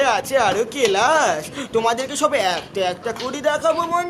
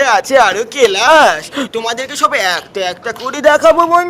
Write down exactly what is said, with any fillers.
আছে আরো কেলাস, তোমাদেরকে সব একটা একটা করে দেখাবো বন্ধু।